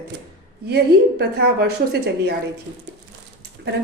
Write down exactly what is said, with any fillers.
थे। यही प्रथा वर्षों से चली आ रही थी।